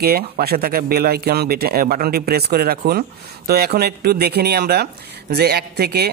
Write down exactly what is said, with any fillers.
কে পাশে থাকা bell icon বাটনটি প্রেস করে রাখুন। তো এখন একটু দেখে নিই আমরা যে এক থেকে